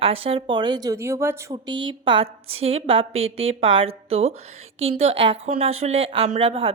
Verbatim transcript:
আসার পরে যদিও বা ছুটি পাচ্ছে বা পেতে পারতো, কিন্তু এখন আসলে আমরা ভাব